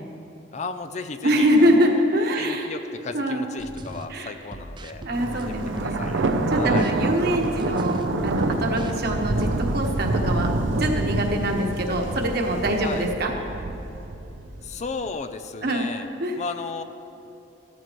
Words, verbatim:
ああ、もうぜひぜひ、天気良くて風気持ちいい日とかは最高なので、あ、そうですね。ください。ちょっとあの遊園地のあのアトラクションのジェットコースターとかはちょっと苦手なんですけど、それでも大丈夫ですか？そうですね。まああの